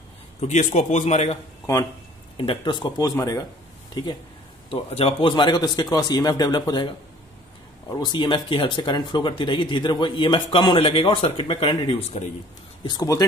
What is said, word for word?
क्योंकि इसको अपोज मारेगा, कौन, इंडक्टर इसको अपोज मारेगा, ठीक है। तो जब अपोज मारेगा तो इसके क्रॉस ईएमएफ डेवलप हो जाएगा और उस ईएमएफ की हेल्प से करंट फ्लो करती रहेगी, धीरे धीरे वो ईएमएफ कम होने लगेगा और सर्किट में करंट रिड्यूस करेगी। इसको बोलते हैं